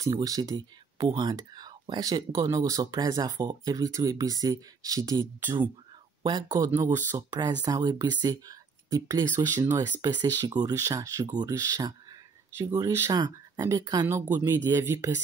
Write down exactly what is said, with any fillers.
thing wey she dey put hand. Why she God no go surprise her for everything wey be say she dey do? Why God no go surprise her wey be say the place where she no expect say she go reach am, she go reach am. She go reach am. And make am no good make the heavy person